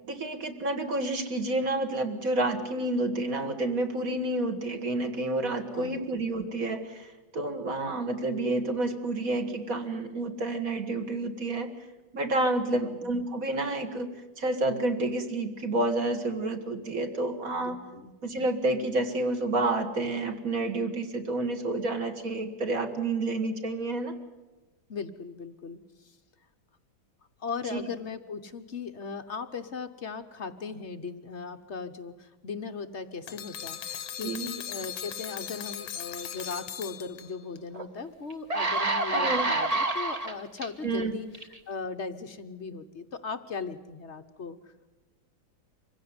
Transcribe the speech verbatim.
देखिए, कितना भी कोशिश कीजिए ना, मतलब जो रात की नींद होती है ना, वो दिन में पूरी नहीं होती है, कहीं न कहीं वो रात को ही पूरी होती है। तो हाँ, मतलब ये तो मजबूरी है कि काम होता है, नाइट ड्यूटी होती है। बट हाँ, मतलब उनको भी ना एक छह सात घंटे की स्लीप की बहुत ज़्यादा ज़रूरत होती है। तो हाँ, मुझे लगता है कि जैसे ही वो सुबह आते हैं अपनी नाइट ड्यूटी से, तो उन्हें सो जाना चाहिए, एक पर्याप्त नींद लेनी चाहिए, है ना? बिल्कुल, बिल्कुल। और जी। अगर मैं पूछूँ कि अ, आप ऐसा क्या खाते हैं डिन अ, आपका जो डिनर होता है कैसे होता है? कि अ, कहते हैं अगर हम अ, जो रात को अगर जो भोजन होता है वो अगर हमें लाइट खाया जाए तो अ, अच्छा होता है जल्दी हुँ। अ, डाइजेशन भी होती है। तो आप क्या लेती हैं रात को?